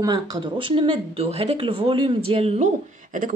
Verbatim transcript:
وما نقدروش نمدو هذاك الفوليوم ديال لو هذاك